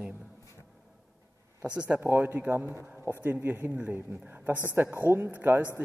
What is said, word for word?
nehmen. Das ist der Bräutigam, auf den wir hinleben. Das ist der Grund geistlicher